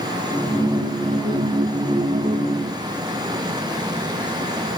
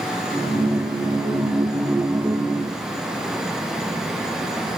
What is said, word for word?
(no speech)